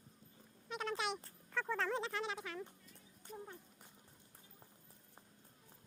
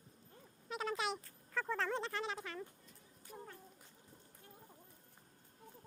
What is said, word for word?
ให้กำลังใจครอบครัวบ่าวมืดนะคะเวลาไปถามลุงก่อน